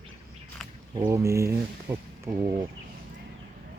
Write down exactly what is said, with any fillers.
โอ้มีพวกปู